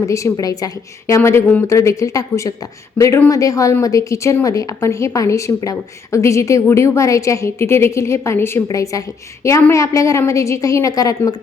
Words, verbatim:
मध्ये शिंपडायचं आहे। यामध्ये गोमूत्र देखील टाकू शकता। बेडरूममध्ये, हॉलमध्ये, किचनमध्ये आपण हे पाणी शिंपडावं। अगदी जिथे गुढी उभारायची आहे तिथे देखील हे पाणी शिंपडायचं आहे। यामुळे आपल्या घरामध्ये जी काही नकारात्मक